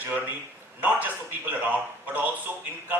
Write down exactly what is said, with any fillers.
journey, not just for people around, but also in